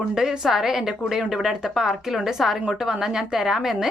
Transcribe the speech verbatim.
ഉണ്ട് സാറ് എൻ്റെ കൂടെയുണ്ട്, ഇവിടെ അടുത്ത പാർക്കിലുണ്ട്, സാർ ഇങ്ങോട്ട് വന്നാൽ ഞാൻ തരാമെന്ന്